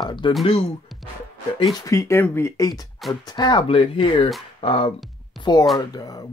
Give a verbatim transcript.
uh, the new H P Envy eight tablet here uh, for the